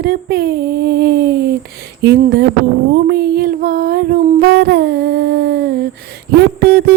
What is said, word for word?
இருப்பேன். இந்த பூமியில் வாழும் வர எட்டு